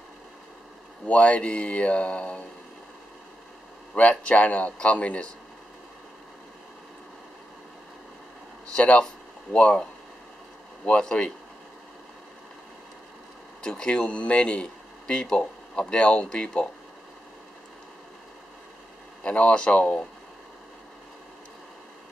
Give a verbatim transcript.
why the uh, Red China communists set off war, War Three, to kill many people of their own people, and also